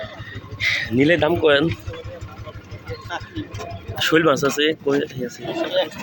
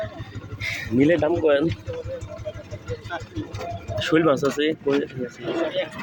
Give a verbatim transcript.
নিলে দাম করেন শৈল মাছ আছে কই আছে